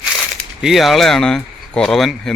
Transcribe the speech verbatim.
ഈ ആളെയാണ് കുറവൻ